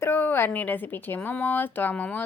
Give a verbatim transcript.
મિત્રો આજની રેસીપી છે મોમોઝ. તો આ મોમોઝ